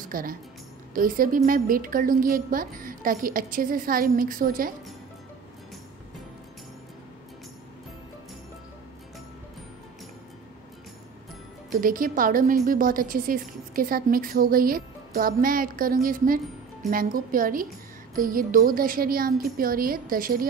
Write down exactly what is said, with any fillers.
करें। तो इसे भी मैं बीट कर लूँगी एक बार ताकि अच्छे से सारी मिक्स हो जाए। तो देखिए पाउडर मिल्क भी बहुत अच्छे से इसके साथ मिक्स हो गई है। तो अब मैं ऐड करूँगी इसमें मैंगो प्योरी। तो ये दो दशहरी आम की प्योरी है। दशहरी